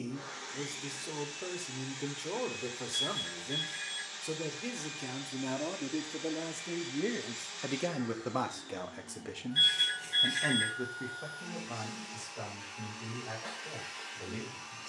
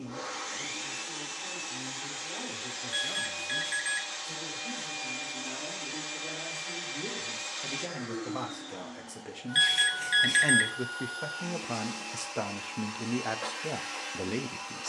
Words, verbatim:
was to restore personal control of it for some reason, so that his accounts were now audited for the last eight years. I began with the Moscow exhibition, and ended with reflecting upon astonishment in the abstract, the ladies.